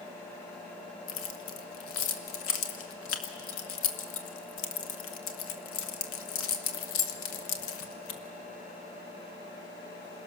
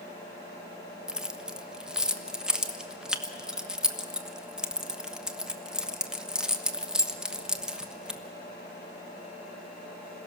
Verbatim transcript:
(no speech)